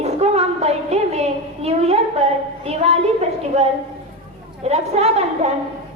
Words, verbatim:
इसको हम बैठे में न्यू ईयर पर, दिवाली फेस्टिवल, रक्षाबंधन,